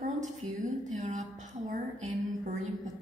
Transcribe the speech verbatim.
Front view, there are power and volume buttons.